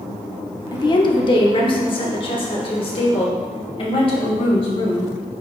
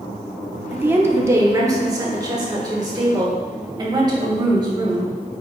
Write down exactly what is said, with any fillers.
At the end of the day, Remsen sent the chestnut to the stable and went to Orun's room.